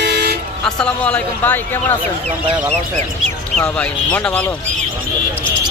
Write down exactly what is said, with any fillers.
আসসালামু আলাইকুম ভাই, কেমন আছেন? ভাই ভালো আছেন? হ্যাঁ ভাই, মনটা ভালো আলহামদুলিল্লাহ।